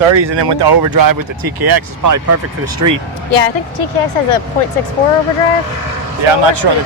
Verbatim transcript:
thirties and then went to overdrive with the T K X. It's probably perfect for the street. Yeah, I think the T K X has a point six four overdrive. Yeah, I'm not sure on the